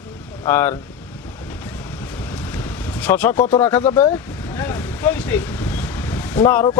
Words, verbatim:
আর শশা কত রাখা যাবে? না আরো